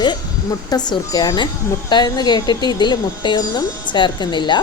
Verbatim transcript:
മുട്ട സുർക്കയാണ്. മുട്ട എന്ന് കേട്ടിട്ട് ഇതിൽ മുട്ടയൊന്നും ചേർക്കുന്നില്ല.